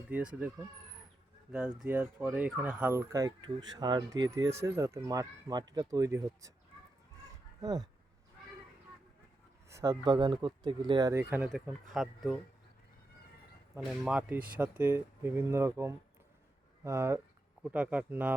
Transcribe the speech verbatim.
দিয়েছে দেখুন, গাছ দেওয়ার পরে এখানে হালকা একটু সার দিয়ে দিয়েছে যাতে মাটিটা তৈরি হচ্ছে। হ্যাঁ, ছাদ বাগান করতে গেলে আর এখানে দেখুন খাদ্য মানে মাটির সাথে বিভিন্ন রকম কুটাকাট না